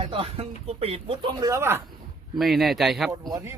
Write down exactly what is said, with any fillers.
ตอนกูปีดมุดท้องเรือป่ะไม่แน่ใจครับ